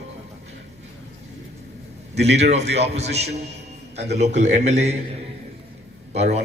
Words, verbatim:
The leader of the opposition and the local M L A, Baron